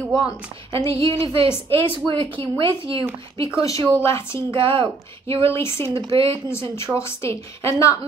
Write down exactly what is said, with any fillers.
you want, and the universe is working with you because you're letting go. You're releasing the burdens and trusting, and that